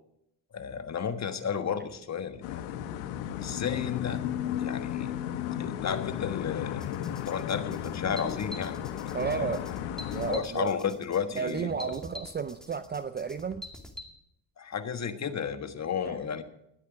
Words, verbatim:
آه، انا ممكن اساله برضه السؤال، ازاي انت يعني انت عارف انت ال- طبعا انت عارف انه كان شاعر عظيم يعني، اه يا واشعاره لغايه يعني ليه دلوقتي معلقة أصلا محطوطة على الكعبة تقريبا. حاجه زي كده. بس هو يعني